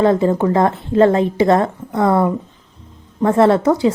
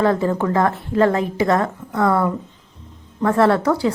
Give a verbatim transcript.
మసాలాలు తినకుండా ఇలా లైట్గా మసాలాతో చేస్తాను.